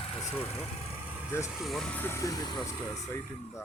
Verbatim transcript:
Just one hundred fifty meter site in the